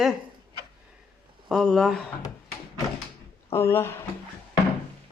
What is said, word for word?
Allah Allah